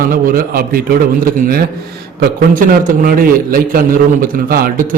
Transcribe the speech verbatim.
ஒரு அப்டேட்டோடு வந்திருக்குங்க. இப்போ கொஞ்ச நேரத்துக்கு முன்னாடி லைக்கா நிறுவனம் பார்த்தீங்கன்னாக்கா அடுத்து